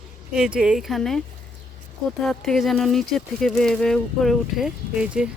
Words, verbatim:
এই যে এইখানে কোথা থেকে যেন নিচের থেকে বেয়ে বেয়ে উপরে উঠে এই যে